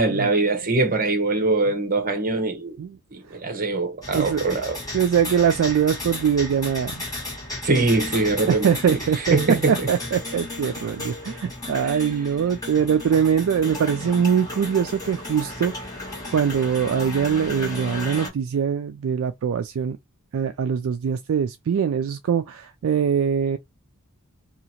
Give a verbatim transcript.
La vida sigue, por ahí vuelvo en dos años y, y me la llevo a O otro lado. sea, o sea que la saludas por videollamada. Sí, sí, de repente sí. Qué rollo. Ay, no, pero tremendo. Me parece muy curioso que justo cuando a ella le, eh, le dan la noticia de la aprobación, eh, a los dos días te despiden. Eso es como, eh,